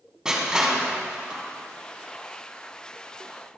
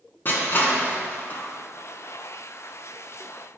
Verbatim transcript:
(no speech)